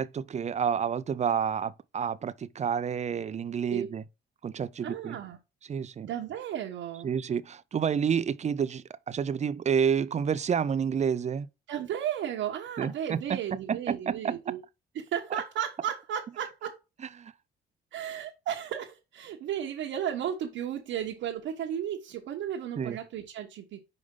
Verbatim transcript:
Detto che a a volte va a p a praticare Sì. l'inglese con ChatGPT. Ah, Sì, sì. davvero? Sì, sì. Tu vai lì e chiedi a c a ChatGPT: "Ehm, conversiamo in inglese?" Davvero? Sì. Ah, ve vedi, vedi, vedi. Vedi, vedi, allora è molto più utile di quello perché all'inizio quando avevano Sì. parlato di ChatGP